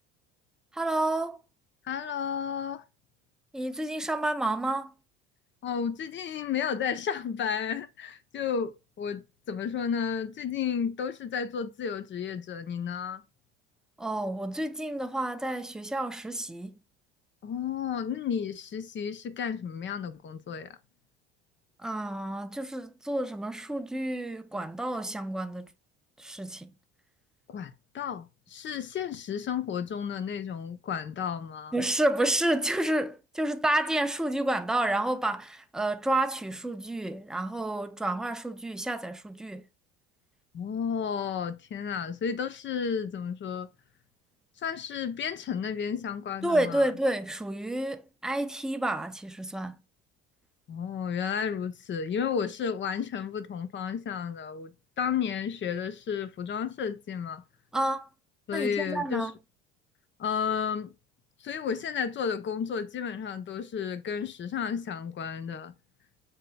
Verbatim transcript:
Hello，Hello，你最近上班忙吗？哦，我最近没有在上班，就我怎么说呢？最近都是在做自由职业者，你呢？哦，我最近的话在学校实习，哦，那你实习是干什么样的工作呀？啊、就是做什么数据管道相关的事情。管道是现实生活中的那种管道吗？不是不是，就是就是搭建数据管道，然后把呃抓取数据，然后转换数据、下载数据。哦，天呐，所以都是怎么说，算是编程那边相关的对对吗？对，属于 I T 吧，其实算。哦，原来如此。因为我是完全不同方向的，我当年学的是服装设计嘛，啊，那所你现在呢？以就是，嗯，所以我现在做的工作基本上都是跟时尚相关的。